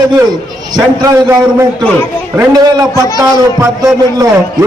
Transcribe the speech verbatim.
central government రెండు వేల పద్నాలుగు పంతొమ్మిదిలో